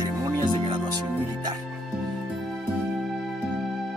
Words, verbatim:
ceremonias de graduación militar.